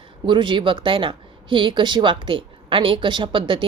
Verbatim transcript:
गुरुजी बघताय ना ही कशी वागते आणि कशा पद्धतीने